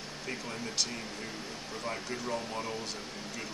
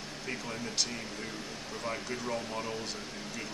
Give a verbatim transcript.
people in the team who provide good role models and, and good